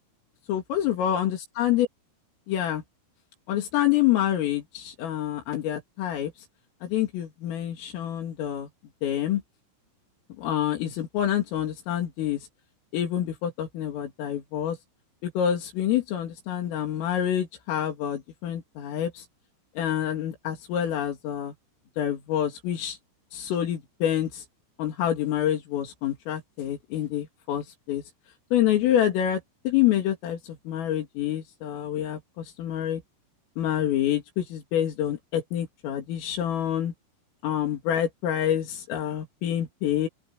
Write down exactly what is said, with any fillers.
So first of all, understanding, yeah, understanding marriage uh, and their types. I think you've mentioned uh, them. Uh, it's important to understand this even before talking about divorce, because we need to understand that marriage have uh, different types, and as well as uh, divorce, which solely depends on how the marriage was contracted in the first place. So in Nigeria, there are three major types of marriages. Uh, we have customary marriage, which is based on ethnic tradition, um, bride price uh, being paid,